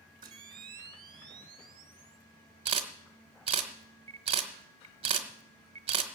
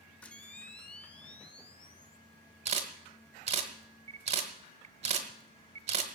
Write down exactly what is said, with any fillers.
(no speech)